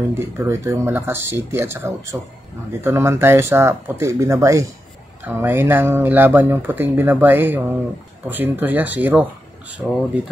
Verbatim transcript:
Hindi, pero ito yung Malakas City at saka Utso. Dito naman tayo sa puti binabae. Ang mahinang ilaban yung puting binabae, yung porsinto siya zero. So dito